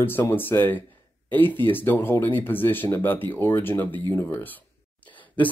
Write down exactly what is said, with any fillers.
I heard someone say, atheists don't hold any position about the origin of the universe.